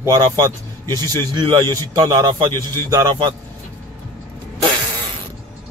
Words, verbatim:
Pour Arafat, je suis celui-là, je suis tant d'Arafat, je suis celui d'Arafat.